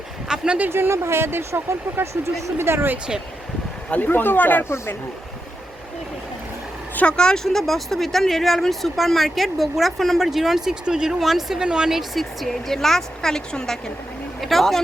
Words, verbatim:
আপনাদের জন্য ভাইয়াদের সকল প্রকার সুযোগ সুবিধা রয়েছে, দ্রুত অর্ডার করবেন। সকাল সন্ধ্যা বস্ত্র বিতান, রেডিও আলমিন super market, Bogura. Phone number zero one six two zero one seven one eight six three. যে লাস্ট কালেকশন দেখেন, এটাও